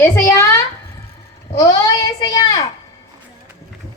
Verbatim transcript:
యేసయ్యా, ఓ యేసయ్యా,